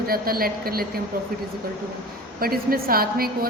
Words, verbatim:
जाता है, लेट कर लेते हैं profit is equal to, but इसमें साथ में एक और